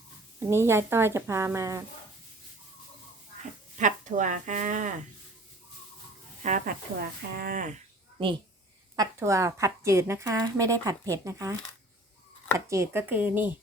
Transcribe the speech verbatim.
วันนี้ยายต้อยจะพามาผัดถั่วค่ะพาผัดถั่วค่ะนี่ผัดถั่วผัดจืดนะคะไม่ได้ผัดเผ็ดนะคะผัดจืดก็คือนี่